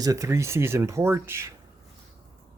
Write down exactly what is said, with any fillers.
It's a three-season porch.